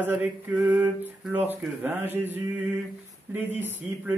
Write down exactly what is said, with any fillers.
Avec eux, lorsque vint Jésus, les disciples